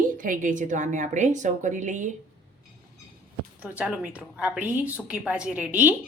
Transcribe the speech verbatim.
થઈ ગઈ છે, તો આને આપણે સર્વ કરી લઈએ. તો ચાલો મિત્રો, આપણી સૂકી ભાજી રેડી